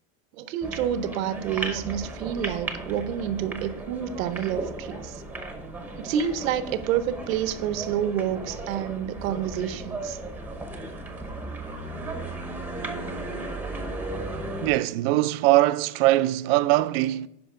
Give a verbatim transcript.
Walking through the pathways must feel like walking into a cool tunnel of trees. It seems like a perfect place for slow walks and conversations. Yes, those forest trails are lovely.